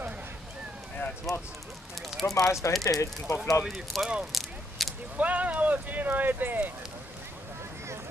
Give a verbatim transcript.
Ja, jetzt war's. Jetzt kommen wir aus der Hütte hinten, ein paar Flammen. Die Feuer. Die Feuer aber stehen heute.